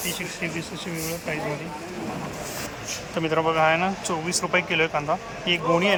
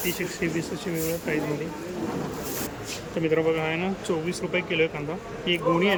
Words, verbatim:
तीस एकशे वीस असे वेगवेगळ्या प्राईजमध्ये. तर मित्रांनो बघा आहे ना चोवीस रुपये किलो आहे कांदा. ही गोणी आहे